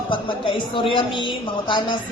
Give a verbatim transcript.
Pag magka-istorya mi, mangutana